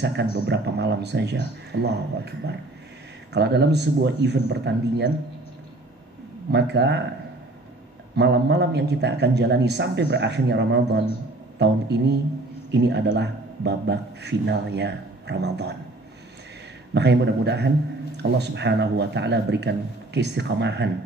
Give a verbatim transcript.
Akan beberapa malam saja. Allahu Akbar. Kalau dalam sebuah event pertandingan, maka malam-malam yang kita akan jalani sampai berakhirnya Ramadan tahun ini, ini adalah babak finalnya Ramadan. Makanya mudah-mudahan Allah Subhanahu wa ta'ala berikan keistiqamahan